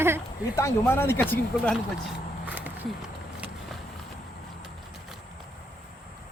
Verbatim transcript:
이 땅 요만하니까 지금 이걸로 하는 거지.